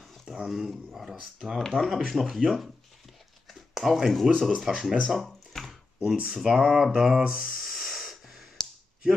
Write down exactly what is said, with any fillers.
Dann war das da. Dann habe ich noch hier auch ein größeres Taschenmesser. Und zwar das hier